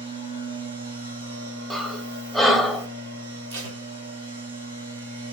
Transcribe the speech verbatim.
(no speech)